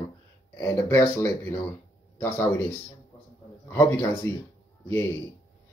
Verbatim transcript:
and the best lip, you know. That's how it is. I hope you can see. Yay.